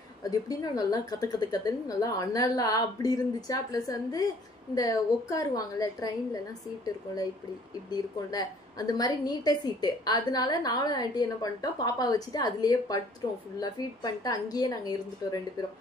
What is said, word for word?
அது எப்படின்னா நல்லா கத்த கத்த கத்தன்னு நல்லா அனலா அப்படி இருந்துச்சா. ப்ளஸ் வந்து இந்த உட்காருவாங்கல்ல ட்ரெயின்லலாம் சீட்டு இருக்கும்ல இப்படி இப்படி இருக்கும்ல அந்த மாதிரி நீட்ட சீட்டு. அதனால நானும் ஆண்டி என்ன பண்ணிட்டோம் பாப்பா வச்சுட்டு அதுலயே படுத்துட்டோம். ஃபுல்லா ஃபீட் பண்ணிட்டு அங்கேயே நாங்க இருந்துட்டோம் ரெண்டு பேரும்.